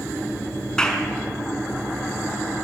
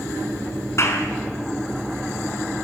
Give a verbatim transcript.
(no speech)